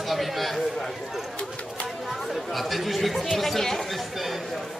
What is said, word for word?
Slavíme. A teď už bych poprosil turnisty.